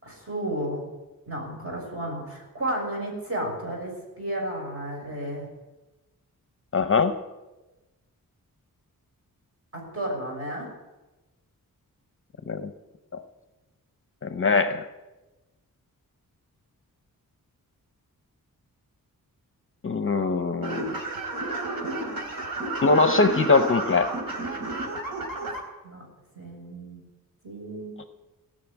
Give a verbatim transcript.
su, no, ancora su no, quando ho iniziato a respirare Ah, attorno a me, per me, no. Per me mm, non ho sentito alcunché. no, senti,